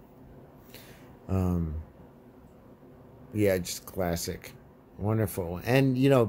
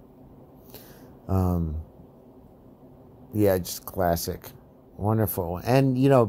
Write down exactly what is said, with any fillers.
Um, yeah, just classic. Wonderful. And, you know,